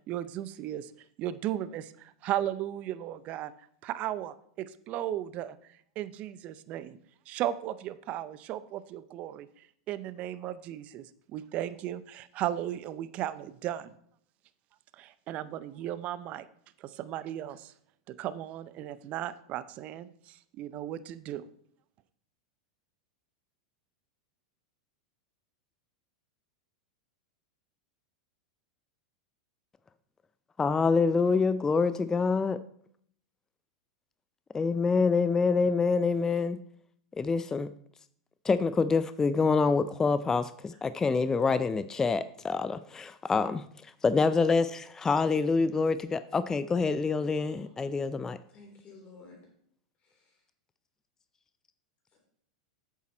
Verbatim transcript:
your exousias, your dunamis. Hallelujah, Lord God. Power explode uh, in Jesus' name. Show forth your power. Show forth your glory in the name of Jesus. We thank you. Hallelujah. And we count it done. And I'm going to yield my mic for somebody else to come on. And if not, Roxanne, you know what to do. Hallelujah. Glory to God. Amen, amen, amen, amen. It is some technical difficulty going on with Clubhouse because I can't even write in the chat. Um, but nevertheless, hallelujah, glory to God. Okay, go ahead, Leo Lynn. I yield the mic. Thank you, Lord.